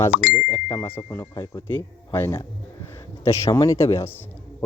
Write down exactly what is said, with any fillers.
মাছগুলো একটা মাছও কোনো ক্ষয়ক্ষতি হয় না। তো সম্মানিত ভিউয়ার্স,